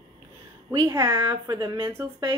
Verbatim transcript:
We have for the mental space